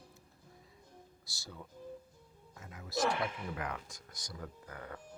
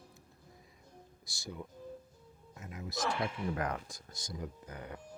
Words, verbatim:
So, and I was talking about some of the